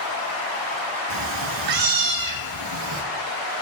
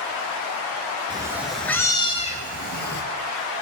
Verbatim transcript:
(no speech)